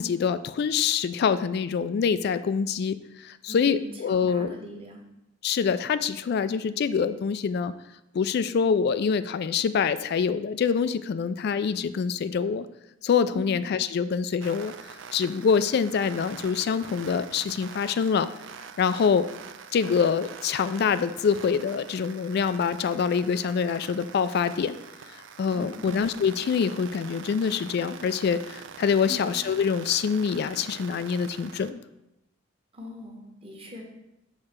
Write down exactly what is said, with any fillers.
自己的吞噬掉的那种内在攻击。所嗯，以，呃，强大的力量。是的，他指出来就是这个东西呢，不是说我因为考研失败才有的，这个东西可能它一直跟随着我，从我童年开始就跟随着我，只不过现在呢，就相同的事情发生了，然后这个强大的自毁的这种能量吧，找到了一个相对来说的爆发点。呃，我当时也听了以后感觉真的是这样，而且他对我小时候的这种心理呀，其实拿捏的挺准的。哦，的确。